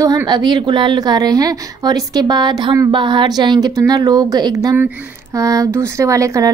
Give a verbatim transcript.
तो हम अबीर गुलाल लगा रहे हैं और इसके बाद हम बाहर जाएंगे तो ना लोग एकदम दूसरे वाले कलर